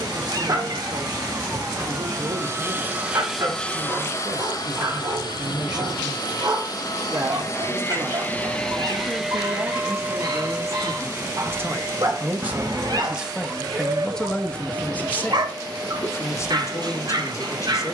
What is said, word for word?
And also, his friend came not alone from the things he said, but from the stentorian tones of which he said.